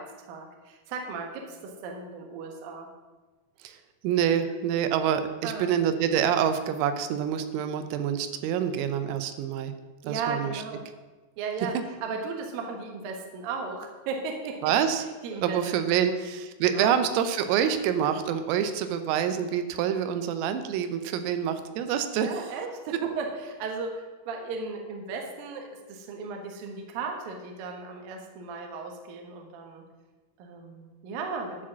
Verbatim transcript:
Tag. Sag mal, gibt's das denn in den U S A? Ne, ne, aber ich bin in der Ah. D D R aufgewachsen, da mussten wir immer demonstrieren gehen am ersten Mai. Das war Ja, immer genau. schick. Ja, ja. Aber du, das machen die im Westen auch. Was? Die im Aber für Westen. wen? Wir wir haben's doch für euch gemacht, um euch zu beweisen, wie toll wir unser Land lieben. Für wen macht ihr das denn? Ja, echt? Also, bei in im Westen ist das sind immer die Syndikate, die dann am ersten Mai rausgehen und dann, ähm ja,